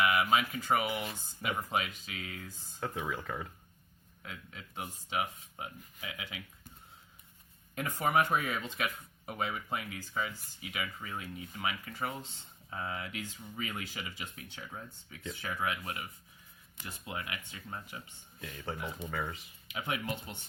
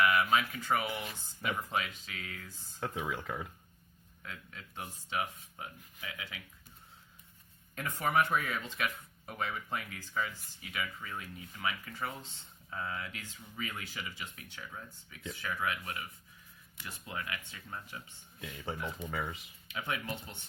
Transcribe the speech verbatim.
Uh, Mind Controls, never played these. That's a real card. It, it does stuff, but I, I think in a format where you're able to get away with playing these cards, you don't really need the Mind Controls. Uh, these really should have just been Shared Reds, because yep. Shared Red would have just blown out certain matchups. Yeah, you played multiple uh, mirrors. I played multiple